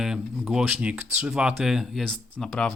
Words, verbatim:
Głośnik trzy waty, jest naprawdę